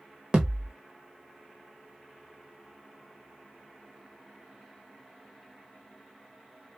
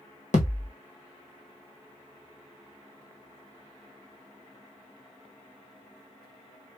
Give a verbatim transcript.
(no speech)